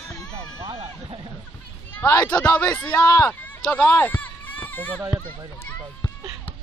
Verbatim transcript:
哎，出頭咩事啊？作佢！我覺得一定喺度接低。